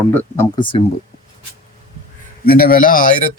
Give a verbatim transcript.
കൊണ്ട് നമുക്ക് സിമ്പിൾ. ഇതിന്റെ വില ആയിരത്തി